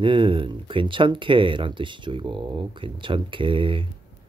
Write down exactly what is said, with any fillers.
는 괜찮게 라는 뜻이죠. 이거 괜찮게.